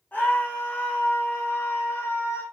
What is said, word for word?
(no speech)